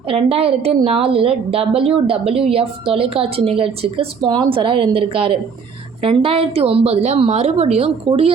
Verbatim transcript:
ரெண்டாயிரத்தி நாலில் W W F தொலைக்காட்சி நிகழ்ச்சிக்கு ஸ்பான்சராக இருந்திருக்காரு. ரெண்டாயிரத்தி ஒம்பதில் மறுபடியும் குடிய